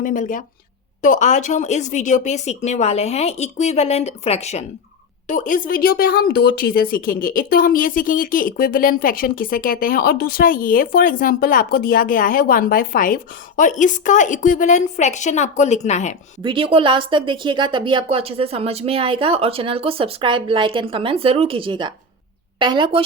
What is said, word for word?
में मिल गया। तो आज हम इस वीडियो पे सीखने वाले हैं इक्विवेलेंट फ्रैक्शन। तो इस वीडियो पे हम दो चीज़ें सीखेंगे। एक तो हम ये सीखेंगे कि इक्विवेलेंट फ्रैक्शन किसे कहते हैं, और दूसरा ये, फॉर एग्जांपल आपको दिया गया है वन बाय फाइव और इसका इक्विवेलेंट फ्रैक्शन आपको लिखना है। वीडियो को लास्ट तक देखिएगा, तभी आपको अच्छे से समझ में आएगा। और चैनल को सब्सक्राइब, लाइक एंड कमेंट जरूर कीजिएगा। पहला क्वेश्चन